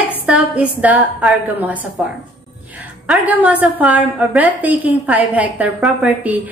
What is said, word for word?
Next up is the Argamosa Farm. Argamosa Farm, a breathtaking five hectare property